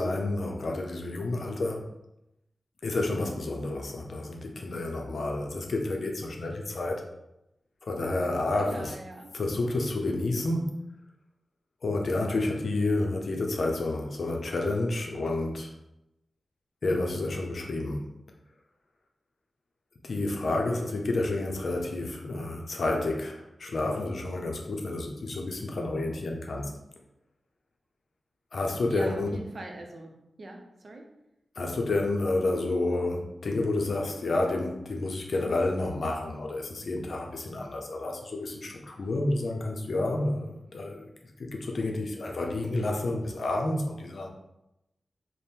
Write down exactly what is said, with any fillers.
Und gerade in diesem jungen Alter ist ja schon was Besonderes. Und da sind die Kinder ja nochmal, also es geht, vergeht so schnell die Zeit. Von daher, A, vers- Ja, ja. versucht es zu genießen. Und ja, natürlich hat, die, hat jede Zeit so, so eine Challenge. Und ja, du hast es ja schon beschrieben. Die Frage ist, also geht ja schon jetzt relativ äh, zeitig schlafen. Das ist schon mal ganz gut, wenn du so- dich so ein bisschen dran orientieren kannst. Hast du Ja, auf jeden denn, Fall. Also, ja, sorry. hast du denn äh, da so Dinge, wo du sagst, ja, die, die muss ich generell noch machen? Oder ist es jeden Tag ein bisschen anders? Also hast du so ein bisschen Struktur, wo du sagen kannst, ja, da gibt es so Dinge, die ich einfach liegen lasse bis abends und die sind dann